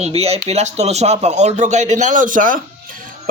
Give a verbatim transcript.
V I P last tulos ha, pang all bro guide inalods ha.